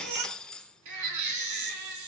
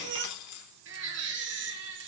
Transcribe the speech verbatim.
(no speech)